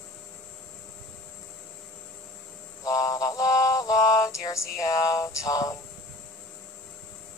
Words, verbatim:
La la la la, dear Xiao Tong.